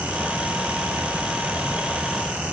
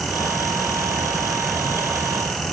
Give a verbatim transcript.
(no speech)